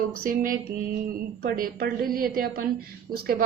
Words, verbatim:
से में पढ़े पढ़ लिए थे अपन। उसके बाद